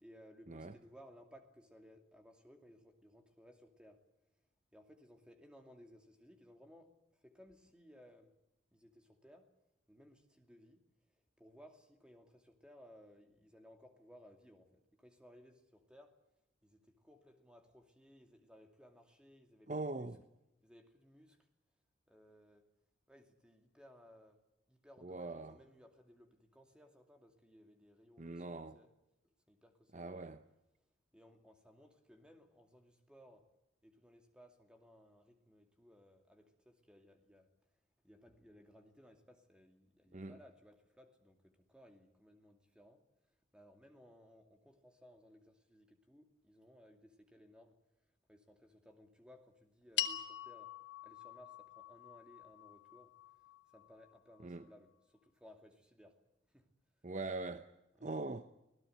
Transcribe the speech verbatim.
Et euh, le but, ouais. c'était de voir l'impact que ça allait avoir sur eux quand ils, ils rentreraient sur Terre. Et en fait, ils ont fait énormément d'exercices physiques. Ils ont vraiment fait comme si euh, ils étaient sur Terre, le même style de vie, pour voir si quand ils rentraient sur Terre, euh, ils allaient encore pouvoir euh, vivre en fait. Et quand ils sont arrivés sur Terre, ils étaient complètement atrophiés, ils n'arrivaient plus à marcher, ils n'avaient plus, oh. plus de muscles. Euh, ouais, ils étaient hyper, euh, hyper wow. Ils ont même eu après développé des cancers certains parce qu'il y avait des rayons non. Qui sont hyper cancéreux. Ah ouais. Et on, on, ça montre que même en faisant du sport et tout dans l'espace, en gardant un rythme et tout, euh, avec l'espace, parce qu'il y a, il y a, il y a pas de, il y a la gravité dans l'espace, il n'y a, a mm. pas là, tu vois, tu flottes, donc ton corps il est complètement différent. Bah alors même en, en contrant ça, en faisant de l'exercice physique et tout, ils ont euh, eu des séquelles énormes quand ils sont entrés sur Terre. Donc tu vois, quand tu dis euh, aller sur Terre, aller sur Mars, ça prend un an aller, un an retour, ça me paraît un peu invraisemblable. Mm. Surtout, il faut être suicidaire. Ouais, ouais. Oh.